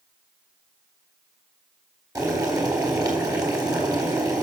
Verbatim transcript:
(no speech)